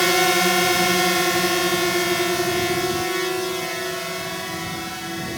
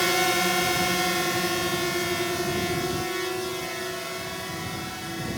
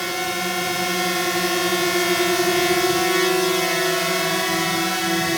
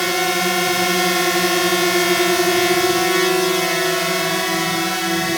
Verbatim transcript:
(no speech)